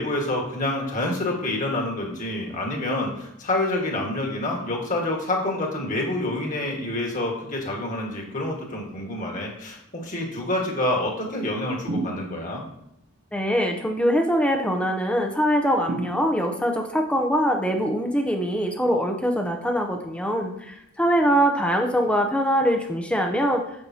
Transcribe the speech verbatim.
내부에서 그냥 자연스럽게 일어나는 건지 아니면 사회적인 압력이나 역사적 사건 같은 외부 요인에 의해서 크게 작용하는지 그런 것도 좀 궁금하네. 혹시 두 가지가 어떻게 영향을 주고받는 거야? 네, 종교 해석의 변화는 사회적 압력, 역사적 사건과 내부 움직임이 서로 얽혀서 나타나거든요. 사회가 다양성과 변화를 중시하면